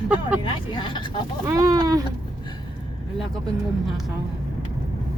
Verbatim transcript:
เอาดีนะสิหาเขาอืมแล้วก็ไปงมหาเขา